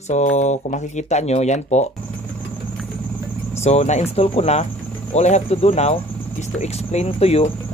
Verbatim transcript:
So, kung makikita nyo, yan po. So, na-install ko na. All I have to do now is to explain to you